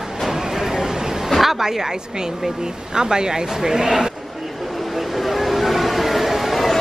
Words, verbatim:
I'll buy your ice cream, baby. I'll buy your ice cream.